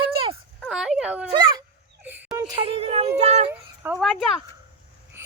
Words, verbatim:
ছাড়িয়ে দিলাম, যা আবার যা।